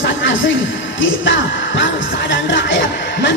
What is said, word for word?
asing, kita bangsa dan rakyat